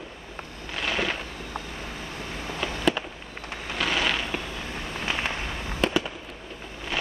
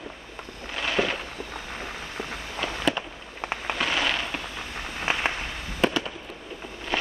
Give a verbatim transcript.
(no speech)